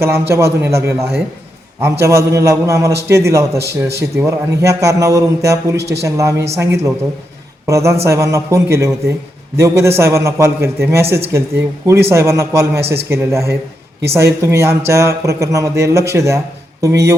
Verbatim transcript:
कल आमच्या बाजूने लागलेला आहे. आमच्या बाजूने लागून आम्हाला स्टे दिला होता शे शेतीवर आणि ह्या कारणावरून त्या पोलीस स्टेशनला आम्ही सांगितलं होतं. प्रधान साहेबांना फोन केले होते, देवकते साहेबांना कॉल केले होते, मेसेज केले होते, कोळी साहेबांना कॉल मेसेज केलेले आहेत की साहेब तुम्ही आमच्या प्रकरणामध्ये लक्ष द्या, तुम्ही